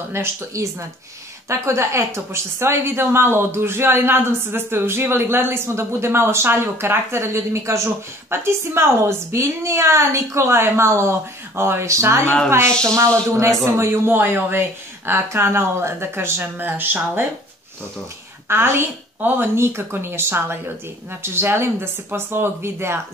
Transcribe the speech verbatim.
nešto iznad. Tako da, eto, pošto se ovaj video malo odužio, ali nadam se da ste uživali, gledali smo da bude malo šaljivog karaktera, ljudi mi kažu, pa ti si malo ozbiljnija, Nikola je malo šaljiv, pa eto, malo da unesemo i u moj kanal, da kažem, šale. To, to. Ali, ovo nikako nije šala, ljudi. Znači, želim da se posle ovog videa